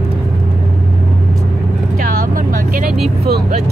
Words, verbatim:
Trời ơi, mình mà cái đấy đi phượt là